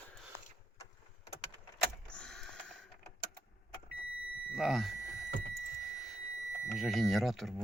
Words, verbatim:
Да. Вже генератор був.